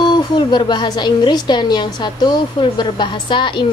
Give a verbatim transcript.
full berbahasa Inggris dan yang satu full berbahasa Inggris.